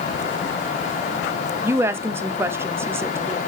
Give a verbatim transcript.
You ask him some questions, he said to me.